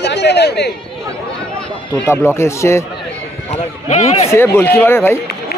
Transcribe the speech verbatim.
তোতা ব্লকে এসছে, good save গোলকিপারে ভাই।